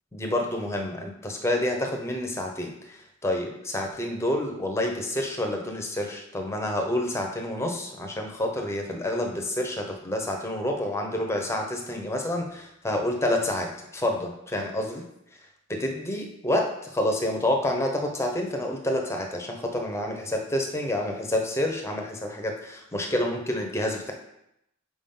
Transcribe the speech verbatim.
دي برضه مهمة، التاسكاية دي هتاخد منّي ساعتين، طيب ساعتين دول والله بالsearch والّا بدون الsearch؟ طب ما أنا هاقول ساعتين ونُص عشان خاطر هي في الأغلب بالsearch هتاخد لها ساعتين وربع وعندي ربع ساعة testing مثلًا، فهاقول تلات ساعات فرضًا، فاهم قصدي؟ بتدّي وقت خلاص هي متوقع إنها تاخد ساعتين، فأنا هاقول تلات ساعات عشان خاطر أنا عامل حساب testing عامل حساب search عامل حساب حاجات مشكلة ممكن الجهاز بتاعي.